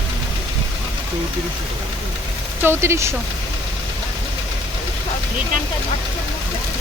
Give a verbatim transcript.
চৌত্রিশশো।